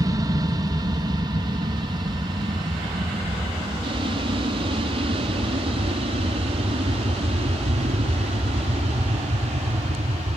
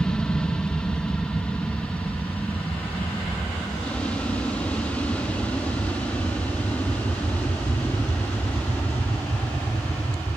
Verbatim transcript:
(no speech)